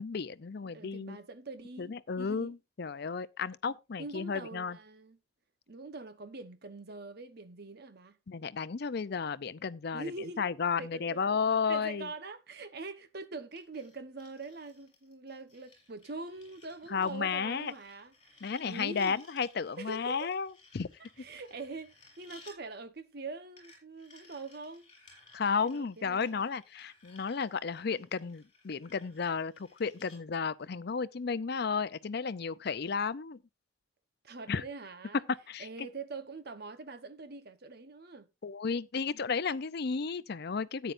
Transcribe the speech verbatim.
biển xong rồi Ừ, thì đi bà dẫn tôi thứ đi. này. Ừ, trời ơi, ăn ốc này Nhưng kia Vũng hơi bị Tàu ngon. là Vũng Tàu là có biển Cần Giờ với biển gì nữa hả bà? Này lại đánh cho bây giờ, biển Cần Giờ là biển Sài Gòn Biển người Cần đẹp Giờ, biển Sài ơi. Gòn á. Ê, tôi tưởng cái biển Cần Giờ đấy là là là của chung giữa Vũng Không Tàu với Sài Gòn má, không hả? má này hay Ý, đoán, hay tưởng quá. ê, nhưng nó có phải là ở cái phía Vũng Tàu không? Hay là ở Không, phía trời ơi, nó nào? là nó là gọi là huyện Cần biển Cần Giờ là thuộc huyện Cần Giờ của thành phố Hồ Chí Minh má ơi, ở trên đấy là nhiều khỉ lắm. Thật đấy hả? Ê, Cái thế tôi cũng tò mò, thế bà dẫn tôi đi cả chỗ đấy nữa. ui, đi cái chỗ đấy làm cái gì? Trời ơi, cái biển